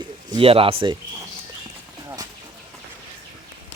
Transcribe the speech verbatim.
ইয়ারা আছে